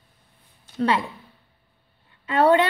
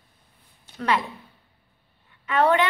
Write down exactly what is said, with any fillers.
Vale. Ahora